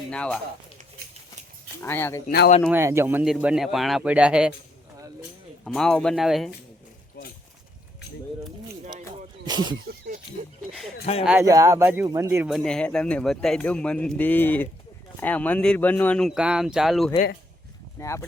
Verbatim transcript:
નાવા અહીંયા કંઈક નાવાનું હે જો મંદિર બને પાણા પડ્યા હે માવો બનાવે હે આ જો આ બાજુ મંદિર બને હે તમને બતાવી દઉં મંદિર અહીંયા મંદિર બનવાનું કામ ચાલુ હે ને આપણે